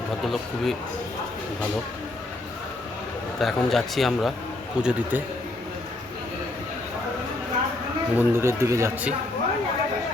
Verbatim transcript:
ভদ্রলোক খুবই ভালো। তো এখন যাচ্ছি আমরা পুজো দিতে, মন্দিরের দিকে যাচ্ছি।